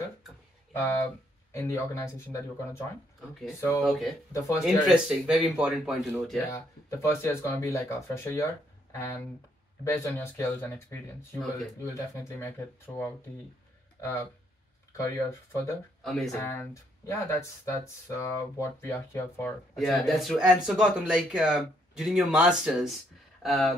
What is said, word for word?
uh, in the organization that you're going to join. Okay. So okay. the first interesting, year is, very important point to note. Yeah. Yeah. The first year is going to be like a fresher year, and based on your skills and experience, you okay. will you will definitely make it throughout the uh, career further. Amazing. And yeah, that's that's uh, what we are here for. Yeah, that's true. And so Gautam, like uh, during your masters. Uh,